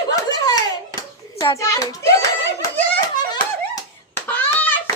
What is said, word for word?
চারটে